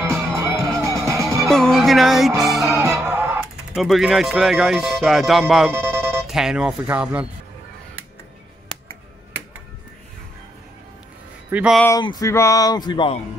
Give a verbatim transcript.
Boogie Nights! No Boogie Nights today, guys. Uh, down about ten off the carbon. Free bomb, free bomb, free bomb.